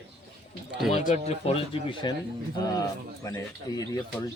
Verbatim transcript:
আমাদের যে forest division মানে এই এরিয়া ফরেস্ট